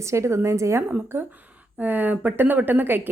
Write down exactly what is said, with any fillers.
ടേസ്റ്റായിട്ട് തിന്നുകയും ചെയ്യാം. നമുക്ക് പെട്ടെന്ന് പെട്ടെന്ന് കഴിക്കാം.